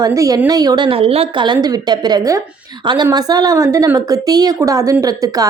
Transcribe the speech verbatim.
வந்து எண்ணெயோடு நல்லா கலந்து விட்ட பிறகு அந்த மசாலா வந்து நமக்கு தீயக்கூடாதுன்றதுக்காக